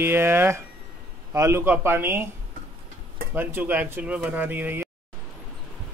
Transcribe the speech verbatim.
ये है आलू का पानी बन चुका है, एक्चुअल में बना नहीं रही है।